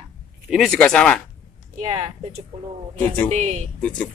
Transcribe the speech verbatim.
Ini juga sama? Ya, tujuh puluh. tujuh puluh.